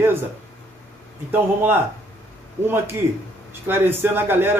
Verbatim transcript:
Beleza? Então vamos lá. Uma aqui, esclarecendo a galera